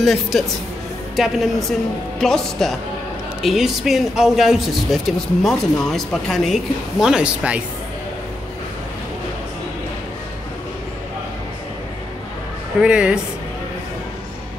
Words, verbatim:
Lift at Debenhams in Gloucester. It used to be an old Otis lift. It was modernised by Koenig Monospace. Here it is.